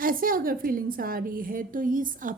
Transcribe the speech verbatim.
ऐसे अगर फीलिंग्स आ रही है तो इस आप